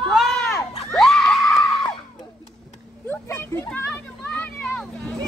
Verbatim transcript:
What? You take me out of the water!